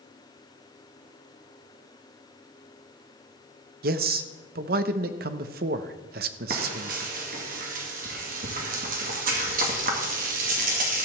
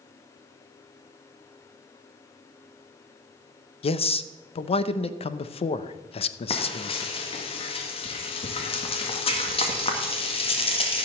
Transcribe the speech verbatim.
Yes, but why didn't it come before? Asked Missus Winslow.